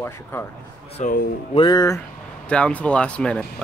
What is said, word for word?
wash your car. So we're down to the last minute.